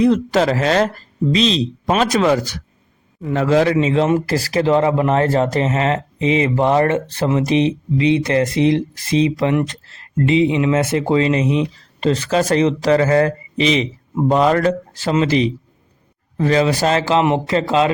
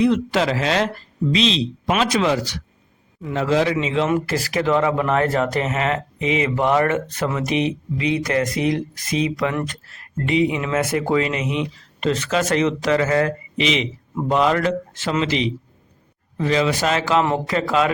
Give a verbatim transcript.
उत्तर है बी पाँच वर्ष। नगर निगम किसके द्वारा बनाए जाते हैं? ए वार्ड समिति, बी तहसील, सी पंच, डी इनमें से कोई नहीं। तो इसका सही उत्तर है ए वार्ड समिति। व्यवसाय का मुख्य कार्य